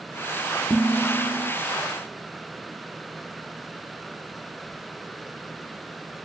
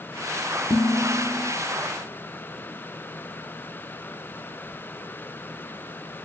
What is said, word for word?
(no speech)